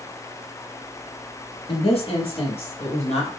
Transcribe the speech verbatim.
In this instance, it was not